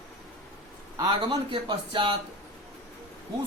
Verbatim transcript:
आगमन के पश्चात